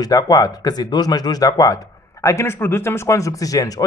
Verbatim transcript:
dá quatro. Quer dizer, dois mais dois dá quatro. Aqui nos produtos temos quantos oxigênios?